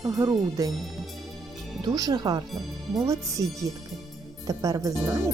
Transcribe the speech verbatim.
грудень. Дуже гарно. Молодці, дітки. Тепер ви знаєте,